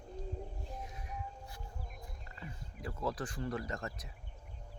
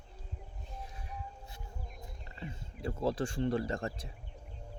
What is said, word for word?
কত সুন্দর দেখাচ্ছে।